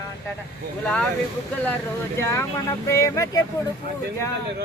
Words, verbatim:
గులాబీ బుగ్గల రోజా మన ప్రేమకెప్పుడు పూజ.